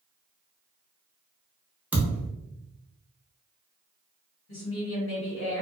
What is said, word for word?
This medium maybe air.